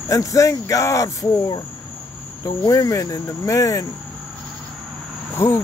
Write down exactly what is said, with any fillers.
And thank God for the women and the men who